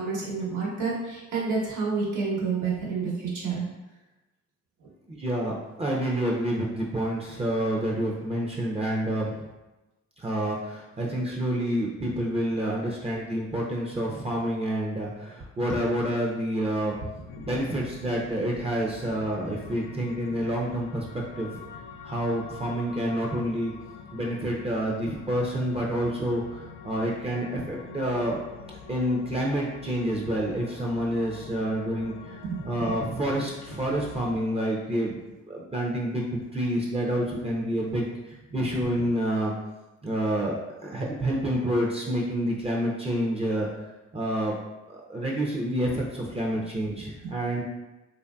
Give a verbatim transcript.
in the market, and that's how we can grow better in the future. Yeah, I really agree with the points uh, that you have mentioned, and uh, uh, I think slowly people will uh, understand the importance of farming and uh, what are what are the uh, benefits that it has uh, if we think in a long term perspective, how farming can not only benefit uh, the person but also uh, it can affect uh, in climate change as well. If someone is uh, doing uh, forest forest farming, like uh, planting big big trees, that also can be a big issue in uh, uh, hel- helping towards making the climate change, uh, uh, reducing the effects of climate change. And